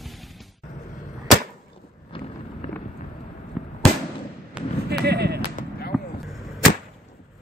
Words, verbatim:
Yeah.